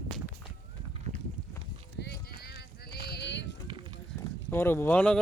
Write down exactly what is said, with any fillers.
અમારો ભાવનગર